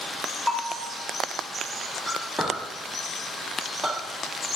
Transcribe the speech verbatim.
(no speech)